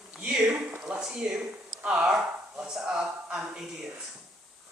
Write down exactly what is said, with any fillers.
You, the letter U, are, the letter R, an idiot.